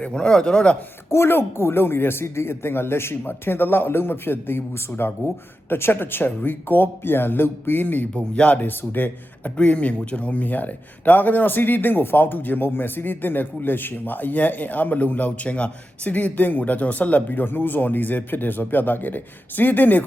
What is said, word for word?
ဘုန်းတော်ကျွန်တော်တို့ကိုလုတ်ကိုလုံနေတဲ့ စီ ဒီ အသင်ကလက်ရှိမှာထင်သလောက်အလုံးမဖြစ်သေးဘူးဆိုတာကိုတစ်ချက်တစ်ချက် recall ပြန်လုပ်ပေးနေပုံရတယ်ဆိုတဲ့အတွေးအမြင်ကိုကျွန်တော်မြင်ရတယ်ဒါကကျွန်တော် စီ ဒီ အသင်ကို found ထုတ်ခြင်းမဟုတ်မယ် စီ ဒီ အသင်နဲ့ခုလက်ရှိမှာအရန်အင်အားမလုံလောက်ခြင်းက စီ ဒီ အသင်ကိုဒါကျွန်တော်ဆက်လက်ပြီးတော့နှိုးဆော်နေစေဖြစ်တယ်ဆိုတော့ပြသခဲ့တယ် စီ ဒီ အသင်